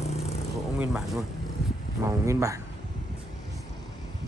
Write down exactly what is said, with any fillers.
Gỗ nguyên bản luôn, màu nguyên bản.